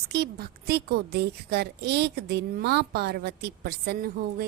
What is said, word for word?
उसकी भक्ति को देखकर एक दिन माँ पार्वती प्रसन्न हो गई।